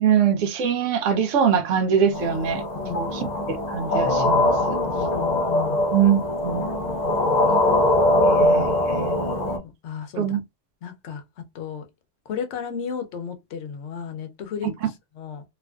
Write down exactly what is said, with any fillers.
うん、自信ありそうな感じですよね。こう、秘めてる感じはします。うん。へえ。ああ、そうだ。なんか、あと、これから見ようと思ってるのは、ネットフリックはいはい。スの